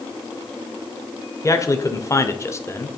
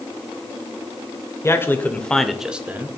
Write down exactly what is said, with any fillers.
He actually couldn't find it just then.